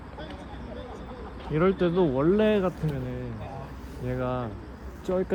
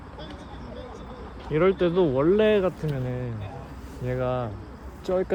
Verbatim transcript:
이럴 때도 원래 같으면 얘가 저기까지